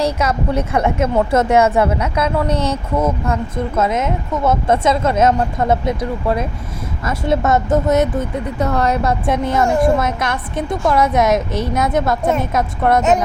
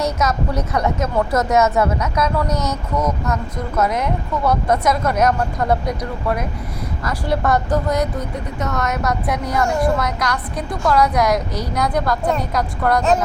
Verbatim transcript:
এই কাপগুলি খালাকে মোটেও দেওয়া যাবে না, কারণ উনি খুব ভাঙচুর করে, খুব অত্যাচার করে আমার থালা প্লেটের উপরে। আসলে বাধ্য হয়ে ধুইতে দিতে হয়। বাচ্চা নিয়ে অনেক সময় কাজ কিন্তু করা যায়, এই না যে বাচ্চা নিয়ে কাজ করা যায় না।